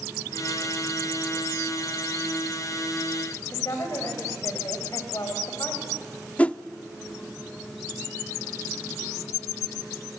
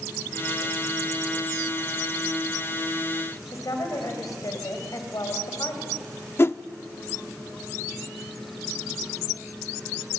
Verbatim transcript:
The governor understood this as well as the party.